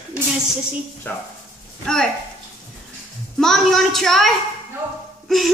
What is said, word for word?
You're gonna sissy? Ciao. Alright. Mom, you wanna try? Nope.